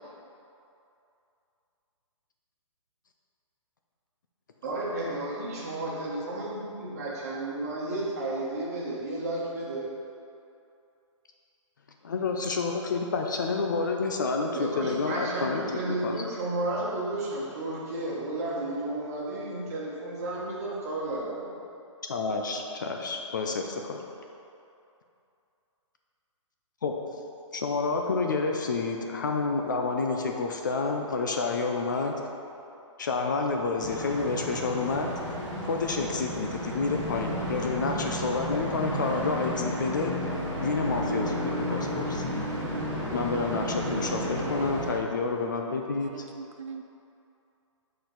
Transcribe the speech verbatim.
آقای پیمانی شما تلفن رو میتونی بچنل به من یه تاییدیه بده یه لایک بده. من راستش رو بخوام خیلی بک چنل رو وارد نیستم، الان توی داداش تلگرام من شما اکانت میکنم. تلفن شماره رو گذاشتم ترکیه هلند تو اومدی این تلفن زنگ بزن کار در میاد. چشم چشم باعث افتخار. خب شماره هاتون رو گرفتید، همون قوانینی که گفتم. حالا شهریار اومد، شهروند بازی خیلی بهش فشار اومد خودش اگزییت میده، میره پایین، راجع به نقشش صحبت نمیکنه. کاراگاه اگزییت بده وین مافیاتون میره بازپرسی. من برم نقشاتون رو شافل کنم، تاییدیه ها رو به من بدید. فکر میکنم